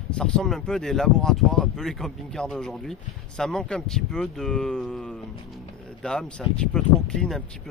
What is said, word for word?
Ça ressemble un peu à des laboratoires, un peu les camping-cars d'aujourd'hui. Ça manque un petit peu de d'âme, c'est un petit peu trop clean, un petit peu